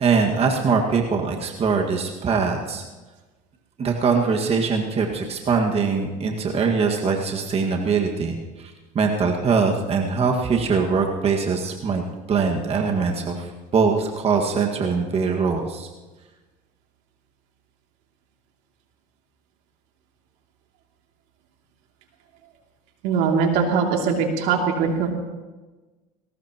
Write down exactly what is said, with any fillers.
And as more people explore these paths, the conversation keeps expanding into areas like sustainability, mental health, and how future workplaces might blend elements of both call center and V A roles. Well, mental health is a big topic when